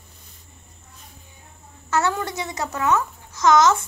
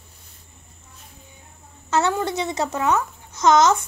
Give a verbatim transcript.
அதை முடிஞ்சதுக்கப்புறம் ஹாஃப்